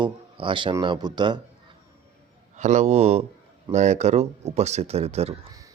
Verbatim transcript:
ಆಶಾನ್ನ ಬುದ್ಧ ಹಲವು ನಾಯಕರು ಉಪಸ್ಥಿತರಿದ್ದರು.